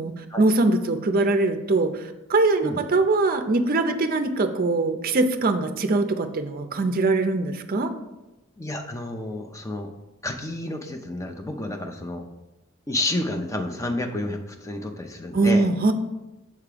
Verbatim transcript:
はい。農産物を配られると、海外のうん。方はに比べて何かこう季節感が違うとかっていうのは感じられるんですか？いや、あの、その、柿の季節になると、僕はだからその、いっしゅうかんで多分さんびゃっこ、よんひゃっこ普通に採ったりするああ、んで、は